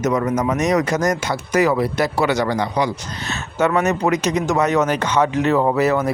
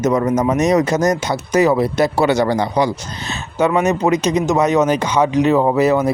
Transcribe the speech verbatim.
দিতে পারবেন না, মানে ওইখানে থাকতেই হবে, ত্যাগ করা যাবে না হল। তার মানে পরীক্ষা কিন্তু ভাই অনেক হার্ডলি হবে, অনেক